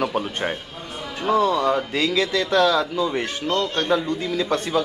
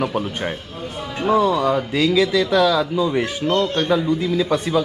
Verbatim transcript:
No paluchay. No, dengue te ta adno vesh. No, когда люди мне спасибо